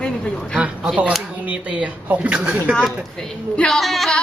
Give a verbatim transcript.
ไม่มีประโยชน์อ่ะเอาตัวตรงนี้ตีหกเดี๋ยว